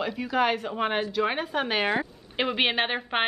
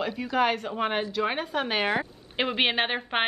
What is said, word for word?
If you guys want to join us on there, it would be another fun